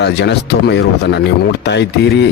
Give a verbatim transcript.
ಜನಸ್ತೋಮ ಇರುವುದನ್ನು ನೀವು ನೋಡ್ತಾ ಇದ್ದೀರಿ.